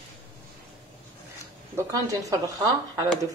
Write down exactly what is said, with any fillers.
دوكا نجي نفرخها على دو